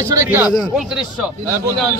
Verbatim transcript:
উনত্রিশশো